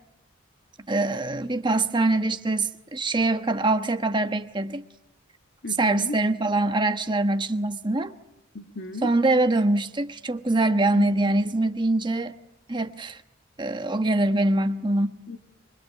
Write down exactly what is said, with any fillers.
Ee, bir pastanede işte şeye kadar altıya kadar bekledik. Hı hı. Servislerin falan araçların açılmasını. Hı. Sonunda eve dönmüştük. Çok güzel bir anıydı yani İzmir deyince hep e, o gelir benim aklıma.